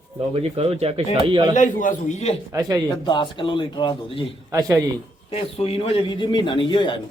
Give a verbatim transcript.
ਲਓ ਜੀ ਕਰੋ ਚੈੱਕ ਸ਼ਾਹੀ ਵਾਲਾ ਪਹਿਲਾਂ ਹੀ ਸੂਆ ਸੂਈ ਜੇ ਅੱਛਾ ਜੀ ਤੇ ਦਸ ਕਿਲੋ ਲੀਟਰ ਦਾ ਦੁੱਧ ਜੀ ਅੱਛਾ ਜੀ ਤੇ ਸੂਈ ਨੂੰ ਹਜੇ ਵੀਰ ਜੀ ਮਹੀਨਾ ਨਹੀਂ ਹੋਇਆ ਇਹਨੂੰ